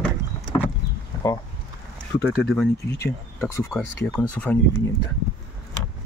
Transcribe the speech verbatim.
O, tutaj te dywaniki, widzicie? Taksówkarskie, jak one są fajnie wywinięte.